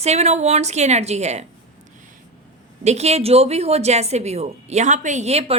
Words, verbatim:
Seven of wands की energy है। देखिए जो भी हो जैसे भी हो, यहाँ पे ये